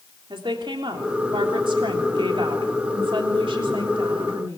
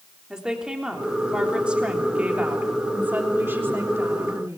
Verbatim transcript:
As they came up, Margaret's strength gave out, and suddenly she sank down on her knees.